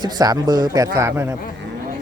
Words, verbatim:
สิบสามเบอร์แปดสามเลยนะครับ